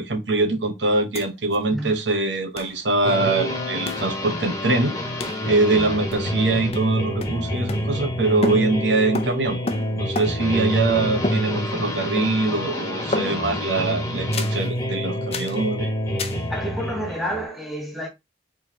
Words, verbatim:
Por ejemplo, yo te contaba que antiguamente se realizaba el transporte en tren eh, de las mercancías y todos los recursos y esas cosas, pero hoy en día en camión. No sé si allá tienen un ferrocarril o se ve más la, la industria de los camiones. Aquí por lo general es la